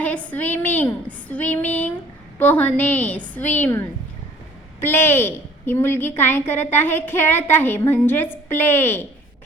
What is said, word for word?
आहे swimming, swimming पोहणे, swim. Play, ही मुलगी काय करत आहे? खेळत आहे, म्हणजेच प्ले.